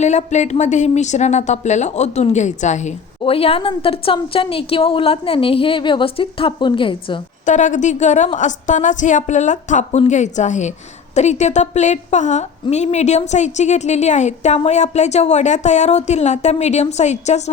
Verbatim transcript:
प्लेटमध्ये हे मिश्रण आता आपल्याला ओतून घ्यायचं आहे व यानंतर चमच्याने किंवा उलटण्याने हे व्यवस्थित थापून घ्यायचं. तर अगदी गरम असतानाच हे आपल्याला थापून घ्यायचं आहे. तर इथे आता प्लेट पहा, मी मीडियम साईजची घेतलेली आहे, त्यामुळे आपल्या ज्या वड्या तयार होतील ना त्या मीडियम साईजच्याच